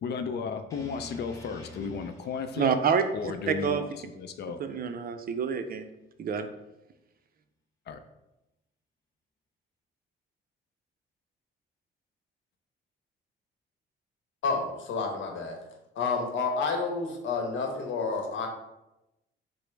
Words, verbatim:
We're gonna do a who wants to go first? Do we want a coin flip? No, I already or do take off. Let's go. Put me on the hot seat. Go ahead, Ken. You got it. All right. Oh, so like my bad. Um, are idols uh, nothing or are